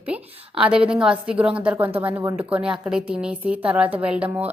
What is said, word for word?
చెప్పి అదేవిధంగా వసతి గృహం దగ్గర కొంతమంది వండుకొని అక్కడే తినేసి తర్వాత వెళ్ళడము,